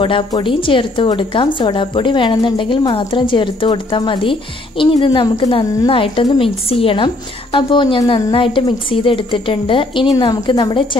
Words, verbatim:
സോഡാപ്പൊടിയും ചേർത്ത് കൊടുക്കാം. സോഡാപ്പൊടി വേണമെന്നുണ്ടെങ്കിൽ മാത്രം ചേർത്ത് കൊടുത്താൽ മതി. ഇനി ഇത് നമുക്ക് നന്നായിട്ടൊന്ന് മിക്സ് ചെയ്യണം. അപ്പോൾ ഞാൻ നന്നായിട്ട് മിക്സ് ചെയ്തെടുത്തിട്ടുണ്ട്. ഇനി നമുക്ക് നമ്മുടെ